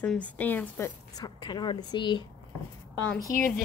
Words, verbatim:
some stamps, but it's kind of hard to see. Um, here,